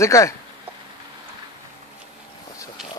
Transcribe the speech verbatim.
でかい。